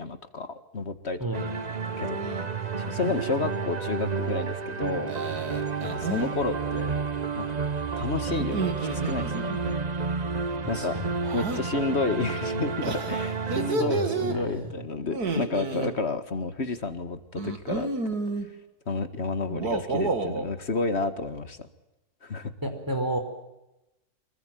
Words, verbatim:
山とか登ったりとかけど、それでも小学校中学校ぐらいですけど、その頃って楽しいよりきつくないですね。なんかめっちゃしんどいしんどいしんどいみたいなんで、なんかだからその富士山登った時からあの山登りが好きでっていうのがすごいなと思いました。いやでも